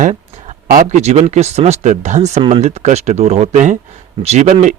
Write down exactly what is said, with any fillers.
है। आपके जीवन के समस्त धन संबंधित कष्ट दूर होते हैं। जीवन में